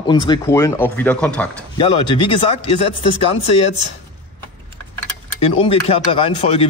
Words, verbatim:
unsere Kohlen auch wieder Kontakt. Ja Leute, wie gesagt, ihr setzt das Ganze jetzt in umgekehrter Reihenfolge